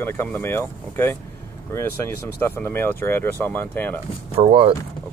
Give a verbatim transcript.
Going to come in the mail, okay? We're going to send you some stuff in the mail at your address on Montana. For what? Okay.